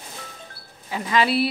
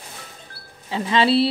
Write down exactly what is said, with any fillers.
And how do you